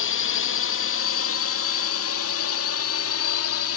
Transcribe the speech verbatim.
(no speech)